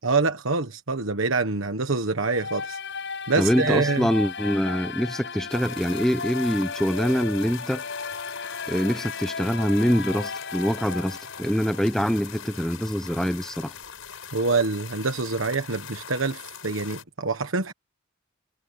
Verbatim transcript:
آه لأ خالص، خالص، ده بعيد عن الهندسة الزراعية خالص، طَب بس أنت أصلًا نِفْسك تشتغل يعني إيه إيه الشغلانة اللي أنت آآ نِفْسك تشتغلها من دراستك، من واقع دراستك؟ لإن أنا بعيد عني حتّة الهندسة الزراعية دي الصراحة. هو الهندسة الزراعية إحنا بنشتغل في يعني هو حرفيًا في